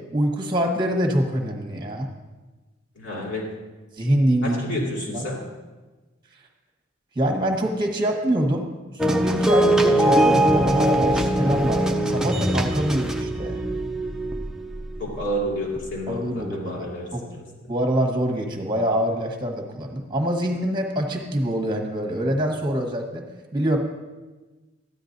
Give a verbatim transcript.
Uyku saatleri de çok önemli ya. Ha, evet. Zihin Kaç gibi dinginliği yatıyorsun açısından. sen? Yani ben çok geç yatmıyordum. Sonra bir iki aydır yatıyorum. Normal beş falan var. Sabah da kalkamıyorum işte. Çok ağır oluyordur senin Ağır o oluyor problem bana. ağrıları, Çok stres. bu aralar zor geçiyor. Bayağı ağır ilaçlar da kullandım. Ama zihnim hep açık gibi oluyor hani böyle. Öğleden sonra özellikle. Biliyorum